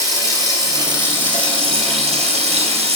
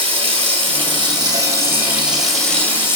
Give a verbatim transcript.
(no speech)